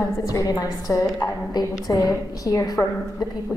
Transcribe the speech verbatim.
It's really nice to um, be able to hear from the people